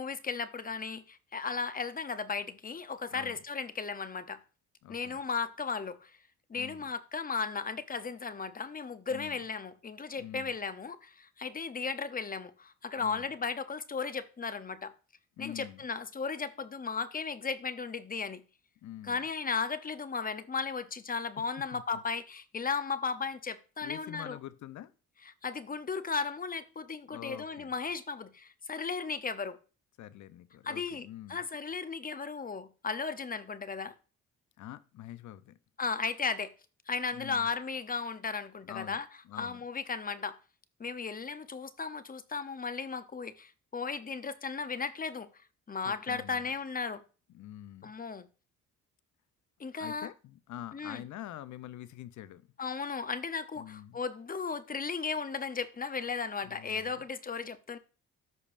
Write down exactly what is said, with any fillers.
మూవీస్‌కెళ్ళినప్పుడు గానీ, అలా ఎళ్తాం గదా బయటికి. ఒకసారి అవును. రెస్టారెంట్‌కెళ్ళామనమాట. ఓకే. నేను, మా అక్క వాళ్ళు. నేను, హ్మ్. మా అక్క, మా అన్న అంటే కజిన్స్ అనమాట. మేము ముగ్గురమే హ్మ్. వెళ్ళాము. ఇంట్లో చెప్పే హ్మ్. వెళ్ళాము. అయితే థియేటర్‌కి వెళ్ళాము. అక్కడ హ్మ్. ఆల్రెడీ బయట ఒకళ్ళు స్టోరీ చెప్తున్నారనమాట. నేను హ్మ్. చెప్తున్నా, "స్టోరీ చెప్పొద్దు మాకేం ఎక్సైట్‌మెంట్ ఉండిద్ది" అని. హ్మ్. కానీ ఆయన ఆగట్లేదు. మా వెనకమాలే వచ్చి, "చాలా బావుందమ్మా పాపాయ్, ఇలా అమ్మ పాపాయ్" అని ఏ చెప్తానే ఉన్నారు. సినిమానో గుర్తుందా? అది 'గుంటూరు కారమో' లేకపోతే ఇంకోటేదో అండి. ఓకే. మహేష్ బాబుది. 'సరిలేరు నీకెవ్వరు.' 'సర్లేరు నీకెవ్వరు.' అది ఓకే. హ్మ్. ఆ! 'సరిలేరు నీకెవ్వరు' అల్లు అర్జున్‌ది అనుకుంటా కదా! ఆ! మహేష్ బాబుదే. ఆ! అయితే అదే. ఆయన అందులో హ్మ్. ఆర్మీగా ఉంటారనుకుంటా కదా! అవును. ఆ అవును. మూవీకనమాట. మేము ఎళ్ళాము చూస్తాము, చూస్తాము మళ్ళీ మాకు పోయిద్ది ఇంట్రెస్ట్ అన్నా వినట్లేదు. చెప్తూనే మాట్లాడుతానే ఉన్నారు. ఉన్నారు. హ్మ్. అమ్మో! ఇంకా అయితే ఆ! హ్మ్. ఆయన మిమ్మల్ని విసిగించాడు. అవును. అంటే నాకు హ్మ్. వద్దు థ్రిల్లింగ్ ఏమి ఉండదని చెప్పినా వెళ్ళేదనమాట. ఏదో హ్మ్. ఒకటి స్టోరీ చెప్తూ